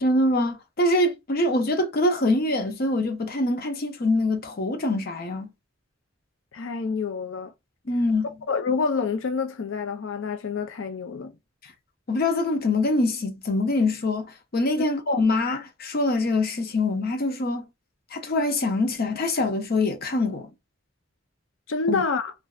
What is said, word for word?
真的吗？但是不是？我觉得隔得很远，所以我就不太能看清楚那个头长啥样。太牛了！如嗯，果如果龙真的存在的话，那真的太牛了。我不知道这个怎么跟你洗，怎么跟你说。我那天跟我妈说了这个事情，我妈就说她突然想起来，她小的时候也看过。真的啊